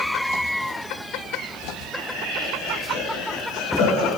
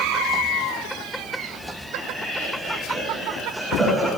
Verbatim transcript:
(no speech)